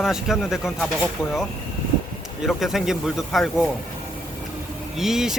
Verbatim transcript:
하나 시켰는데 그건 다 먹었고요. 이렇게 생긴 물도 팔고, 이